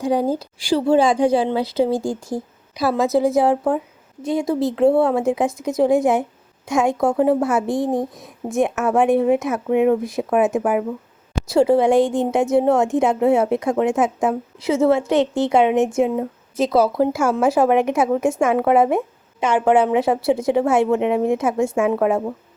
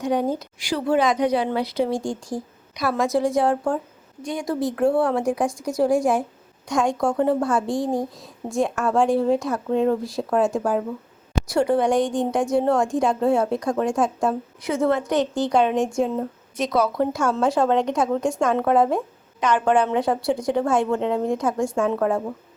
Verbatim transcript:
রাধারানীর শুভ রাধা জন্মাষ্টমী তিথি। ঠাম্মা চলে যাওয়ার পর যেহেতু বিগ্রহ আমাদের কাছ থেকে চলে যায়, তাই কখনো ভাবিনি যে আবার এভাবে ঠাকুরের অভিষেক করাতে পারবো। ছোটোবেলায় এই দিনটার জন্য অধীর আগ্রহে অপেক্ষা করে থাকতাম, শুধুমাত্র একটিই কারণের জন্য, যে কখন ঠাম্মা সবার আগে ঠাকুরকে স্নান করাবে, তারপর আমরা সব ছোটো ছোটো ভাই বোনেরা মিলে ঠাকুর স্নান করাবো।